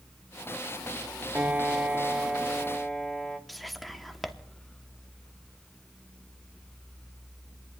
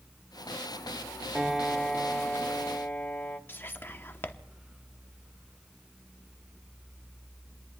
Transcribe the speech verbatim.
Is this guy up?